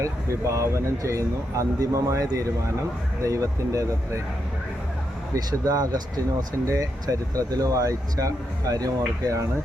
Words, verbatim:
വിഭാവനം ചെയ്യുന്നു. അന്തിമമായ തീരുമാനം ദൈവത്തിൻ്റേതത്രേ. വിശുദ്ധ അഗസ്റ്റിനോസിൻ്റെ ചരിത്രത്തിൽ വായിച്ച കാര്യം ഓർക്കുകയാണ്.